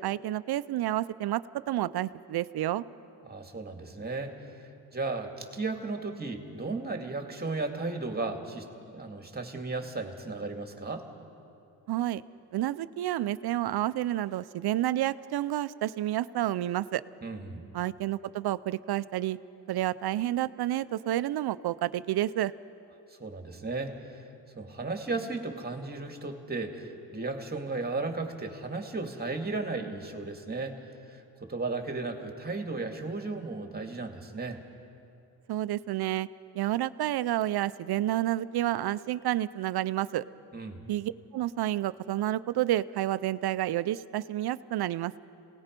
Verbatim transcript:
相手のペースに合わせて待つことも大切ですよ。ああ、そうなんですね。じゃあ、聞き役の時、どんなリアクションや態度がしあの親しみやすさにつながりますか？はい。うなずきや目線を合わせるなど自然なリアクションが親しみやすさを生みます。うんうん。相手の言葉を繰り返したり、それは大変だったねと添えるのも効果的です。そうなんですね。その話しやすいと感じる人って、リアクションが柔らかくて話を遮らない印象ですね。言葉だけでなく態度や表情も大事なんですね。そうですね。柔らかい笑顔や自然なうなずきは安心感につながります。うん。非言語のサインが重なることで会話全体がより親しみやすくなります。